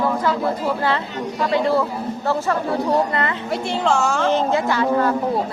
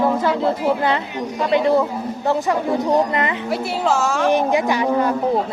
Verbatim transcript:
ตรงช่อง ยูทูบ นะเข้าไปดูตรงช่อง ยูทูบ นะไม่จริงหรอจริงจะจ่ายมาปลูก